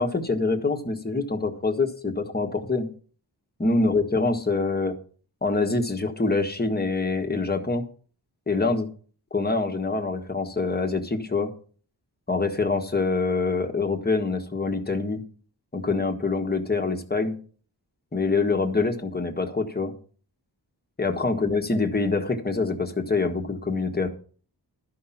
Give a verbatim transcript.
En fait, il y a des références, mais c'est juste en tant que Français, c'est pas trop importé. Nous, nos références euh, en Asie, c'est surtout la Chine et, et le Japon et l'Inde qu'on a en général en référence euh, asiatique, tu vois. En référence euh, européenne, on a souvent l'Italie, on connaît un peu l'Angleterre, l'Espagne, mais l'E- l'Europe de l'Est, on connaît pas trop, tu vois. Et après, on connaît aussi des pays d'Afrique, mais ça, c'est parce que tu sais, il y a beaucoup de communautés